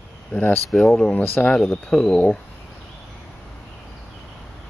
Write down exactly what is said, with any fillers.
that I spilled on the side of the pool.